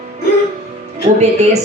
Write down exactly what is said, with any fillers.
Obedeça.